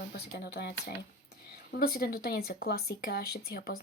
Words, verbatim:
Proste tento tanec, hej. Proste tento tanec je klasika, všetci ho poznáte.